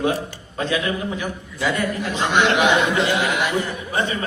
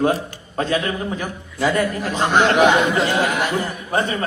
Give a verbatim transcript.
Dua, Pak Jandri mungkin mau jawab? Gak ada, ini nggak bisa.